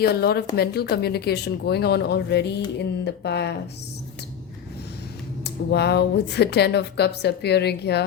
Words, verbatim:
A lot of mental communication going on already in the past. Wow, with the Ten of Cups appearing here.